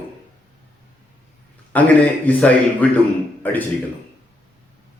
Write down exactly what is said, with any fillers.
അങ്ങനെ ഇസ്രായേൽ വീണ്ടും അടിച്ചിരിക്കുന്നു.